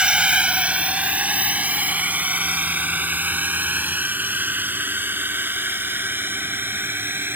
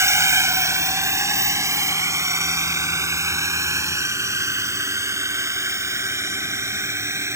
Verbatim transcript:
(no speech)